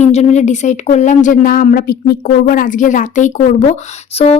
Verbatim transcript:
তিনজন মিলে ডিসাইড করলাম যে না আমরা পিকনিক করবো আর আজকে রাতেই করব। সো